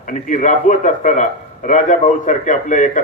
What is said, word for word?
आणि ती राबवत असताना राजा भाऊ सारख्या आपल्या एका